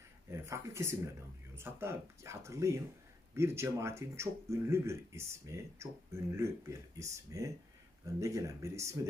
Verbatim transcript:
e, farklı kesimlerden duyuyoruz. Hatta hatırlayın, bir cemaatin çok ünlü bir ismi, çok ünlü bir ismi, önde gelen bir ismi de